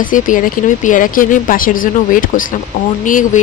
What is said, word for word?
পেয়ারা কিনবি পেয়ারা কিনে বাসের জন্য ওয়েট করছিলাম অনেক